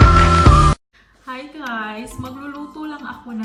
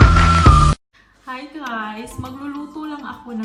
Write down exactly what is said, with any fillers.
Hi guys! Magluluto lang ako ng